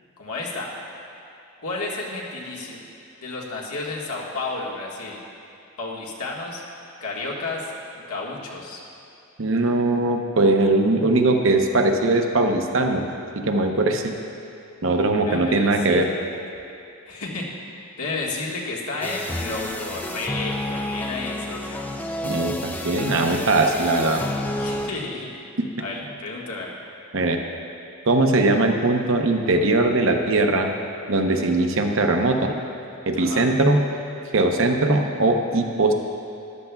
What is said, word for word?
como esta. ¿Cuál es el gentilicio de los nacidos en Sao Paulo, Brasil? Paulistanos, cariocas, gauchos. No, pues el único que es parecido es paulistano, así que me voy por ese. Nosotros como que no tiene nada que ver. Debe decirte que está en lo correcto. Bien ahí, eso. Bien, nada, fácil, la verdad. A ver, pregúntame. Mire, ¿cómo se llama el punto interior de la Tierra donde se inicia un terremoto? ¿Epicentro, geocentro o hipocentro?